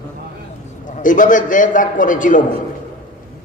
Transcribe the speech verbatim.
এইভাবে যে যা করেছিল